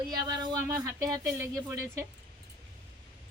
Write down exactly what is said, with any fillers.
ওই আবার ও আমার হাতে হাতে লেগে পড়েছে।